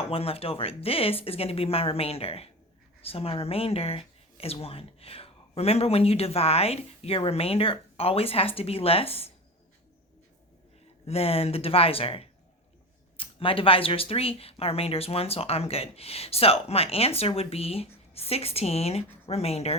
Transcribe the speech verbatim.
one left over. This is going to be my remainder. So my remainder is one. Remember, when you divide, your remainder always has to be less than the divisor. My divisor is three, my remainder is one, so I'm good. So my answer would be sixteen remainder